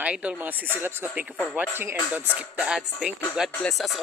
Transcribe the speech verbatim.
idol, mga sisilabs ko. Thank you for watching and don't skip the ads. Thank you. God bless us all.